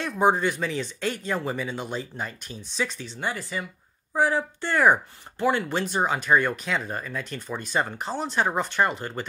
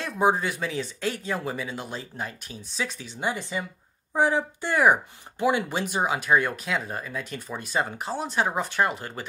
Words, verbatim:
may have murdered as many as eight young women in the late nineteen sixties, and that is him right up there. Born in Windsor, Ontario, Canada in nineteen forty-seven, Collins had a rough childhood with